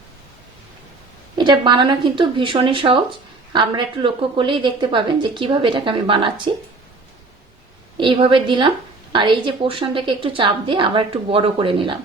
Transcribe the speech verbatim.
এটা বানানো কিন্তু ভীষণই সহজ, আপনারা একটু লক্ষ্য করলেই দেখতে পাবেন যে কিভাবে এটাকে আমি বানাচ্ছি। এইভাবে দিলাম আর এই যে পোর্শনটাকে একটু চাপ দিয়ে আবার একটু বড় করে নিলাম।